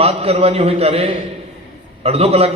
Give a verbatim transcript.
વાત કરવાની હોય ત્યારે અડધો કલાક